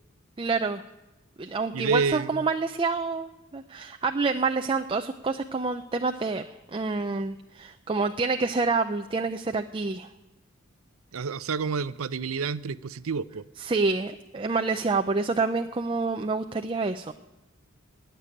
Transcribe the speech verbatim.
Claro. Y Aunque igual son como de... más leseados. Apple es más leseado en todas sus cosas como en temas de mm, como tiene que ser Apple, tiene que ser aquí. O o sea, como de compatibilidad entre dispositivos, pues. Sí, es más leseado, por eso también como me gustaría eso.